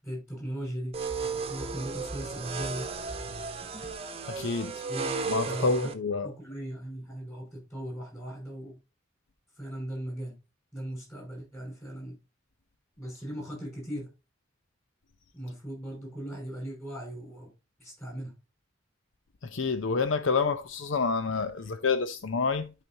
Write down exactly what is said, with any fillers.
التكنولوجيا دي ممكن يبقى فيها استخدام اكيد مع التطور. حكومية أي حاجة أو بتتطور واحدة واحدة، وفعلا ده المجال، ده المستقبل يعني فعلا، بس ليه مخاطر كتيرة. المفروض برضو كل واحد يبقى ليه وعي ويستعملها. اكيد، وهنا كلامك خصوصا عن الذكاء الاصطناعي